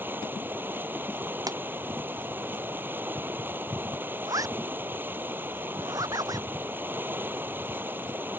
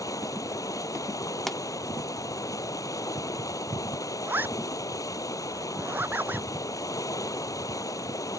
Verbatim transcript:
(no speech)